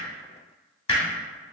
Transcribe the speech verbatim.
(no speech)